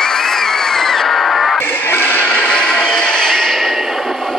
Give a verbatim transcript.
(no speech)